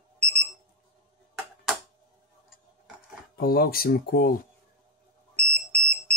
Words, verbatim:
Palauksim, kol